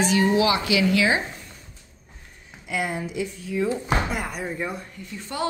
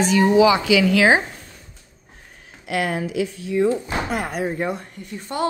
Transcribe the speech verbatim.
As you walk in here, and if you, ah, there we go, if you follow